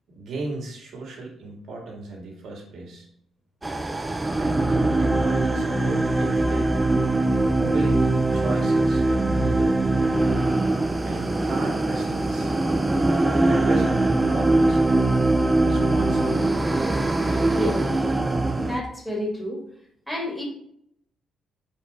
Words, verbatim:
gains social importance at the first place. Technology support ethical mobility choices for people and car residents and address problems responsibly. Yeah, that's very true. And it